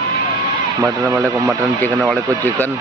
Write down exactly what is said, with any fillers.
Mutton वाले को mutton, chicken वाले को चिकन।